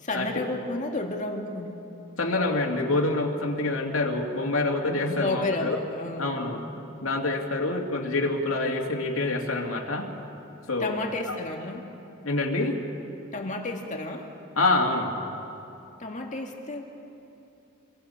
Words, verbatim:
సన్న అట్ రవ్వ ఉప్మానా? దొడ్డు రవ్వ ఉప్మానా? సన్న రవ్వే అండి. గోధుమ రవ్వ సంథింగ్ ఏదో అంటారు. బొంబాయి రవ్వతో చేస్తారు మా బాంబే రవ్వ. ఊర్లో. ఆ! అవును. దాంతో చేస్తారు. కొంచెం జీడిపప్పులు అలా ఏసి నీట్‌గా చేస్తారనమాట. సో టమాటేస్తారా అందులో? ఏంటండి? టమాటేస్తారా? ఆ! అవును. టమాటేస్తే